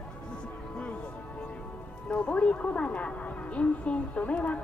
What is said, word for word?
上り小花、陰線染め分